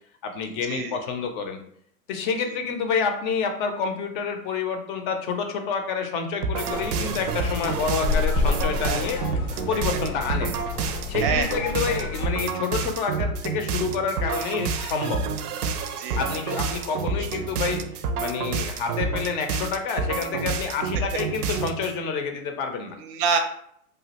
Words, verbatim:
আপনি গেমিং জি। পছন্দ করেন। তো সেক্ষেত্রে কিন্তু ভাই আপনি আপনার কম্পিউটারের পরিবর্তনটা ছোট, ছোট আকারে সঞ্চয় করে, করেই কিন্তু একটা সময় বড় আকারের সঞ্চয়টা নিয়ে পরিবর্তনটা আনেন। সেই জিনিসটা হ্যাঁ। কিন্তু ভাই মানে ছোট, ছোট আকার থেকে শুরু করার কারণেই সম্ভব। জি। আপনি তো আপনি কখনোই কিন্তু ভাই মানি হাতে পেলেন একশো টাকা সেখান থেকে আপনি আশি টাকাই কিন্তু সঞ্চয়ের জন্য রেখে দিতে পারবেন না। না।